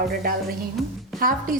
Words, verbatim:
powder डाल रही हूँ, हाफ टी